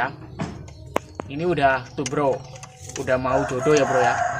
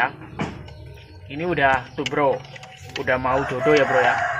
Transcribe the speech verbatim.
Ini udah tuh bro, udah mau dodo ya bro ya.